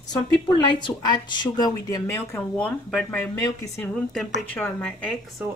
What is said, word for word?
Some people like to add sugar with their milk and warm, but my milk is in room temperature and my egg, so